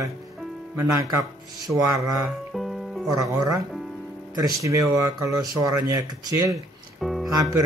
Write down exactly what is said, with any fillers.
menangkap suara orang-orang, teristimewa kalau suaranya kecil, hampir